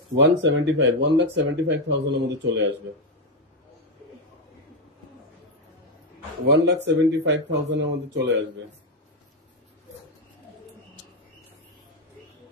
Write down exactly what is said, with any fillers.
One seventy five one lakh seventy five থাউজেন্ডের মধ্যে চলে আসবে। ওয়ান লাখ সেভেন্টি ফাইভ থাউজেন্ডের মধ্যে চলে আসবে।